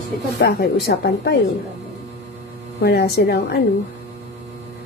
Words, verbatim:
Ito pa, kay usapan pa yun. Wala silang ano.